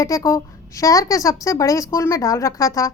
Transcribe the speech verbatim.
बेटे को शहर के सबसे बड़े स्कूल में डाल रखा था।